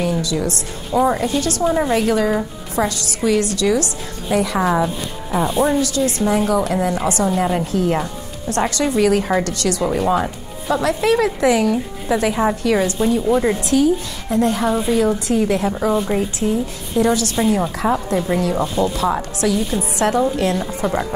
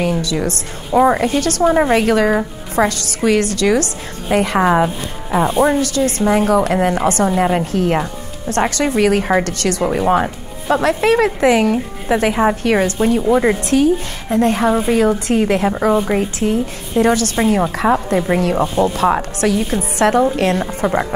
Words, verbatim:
juice, or if you just want a regular fresh squeezed juice, they have uh, orange juice, mango, and then also naranjilla. It's actually really hard to choose what we want. But my favorite thing that they have here is when you order tea, and they have real tea, they have Earl Grey tea, they don't just bring you a cup, they bring you a whole pot. So you can settle in for breakfast.